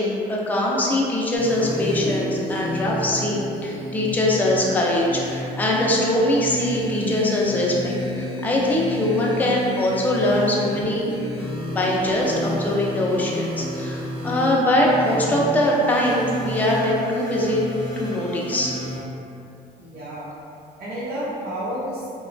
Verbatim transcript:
A calm sea teaches us patience, and rough sea teaches us courage, and a stormy sea teaches us respect. I think human can also learn so many by just observing the oceans. Uh, but most of the time we are like too busy to notice. Yeah, and I love how this